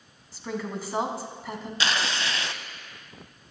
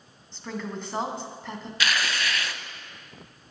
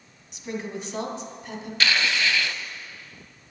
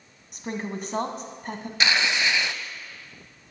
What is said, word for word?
Sprinkle with salt, pepper.